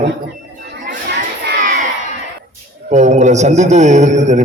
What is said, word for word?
இப்போ உங்களை சந்தித்து எதற்கு தெரியும்?